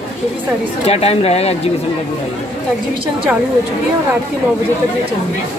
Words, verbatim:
क्या टाइम रहेगा एग्जीबिशन का? एग्जीबिशन चालू हो चुकी है और रात के नौ बजे तक ये चलेगी।